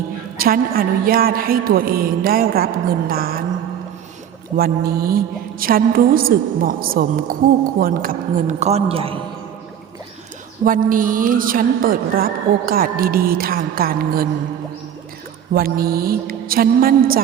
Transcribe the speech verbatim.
ฉันอนุญาตให้ตัวเองได้รับเงินล้านวันนี้ฉันรู้สึกเหมาะสมคู่ควรกับเงินก้อนใหญ่วันนี้ฉันเปิดรับโอกาสดีๆทางการเงินวันนี้ฉันมั่นใจ